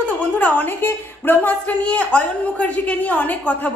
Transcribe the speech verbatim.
তো বন্ধুরা অনেকে ব্রহ্মাস্ত্র নিয়ে অয়ন মুখার্জিকে নিয়ে অনেক কথা